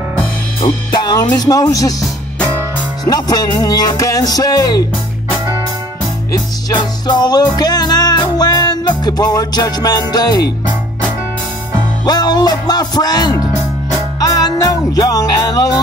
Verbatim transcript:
Go down as Moses, there's nothing you can say. It's just all looking at when looking for Judgment Day. Well, look, my friend, I know young and